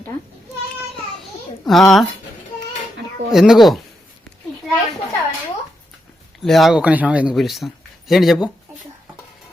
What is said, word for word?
ఎందుకు లే ఒక నిమిషం ఎందుకు పిలుస్తాను ఏంటి చెప్పు